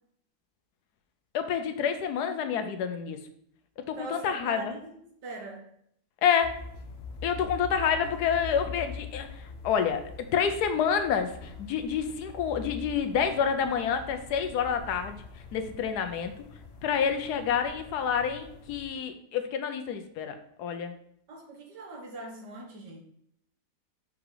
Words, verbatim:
Eu perdi três semanas da minha vida nisso. Eu tô com Nossa, tanta raiva. Cara, espera. É, eu tô com tanta raiva porque eu perdi. Olha, três semanas de, de, cinco, de, de dez horas da manhã até seis horas da tarde nesse treinamento pra eles chegarem e falarem que eu fiquei na lista de espera. Olha. Nossa, por que que já não avisaram isso antes, gente?